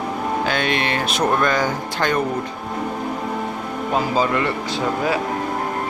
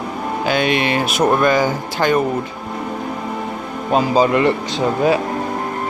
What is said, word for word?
a sort of a tailed one by the looks of it.